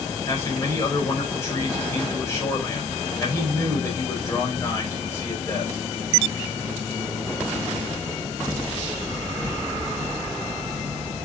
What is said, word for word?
passing many other wonderful trees, he came to a shoreland, and he knew that he was drawing nigh to the Sea of Death.